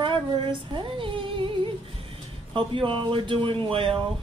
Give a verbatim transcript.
Subscribers, hey! Hope you all are doing well.